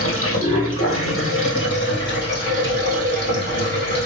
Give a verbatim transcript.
(no speech)